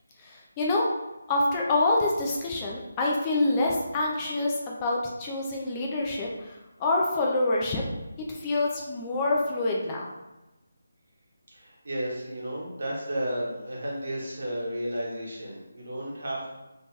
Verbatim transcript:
You know, after all this discussion, I feel less anxious about choosing leadership or followership. It feels more fluid now. Yes, you know, that's the uh, healthiest uh, realization. You don't have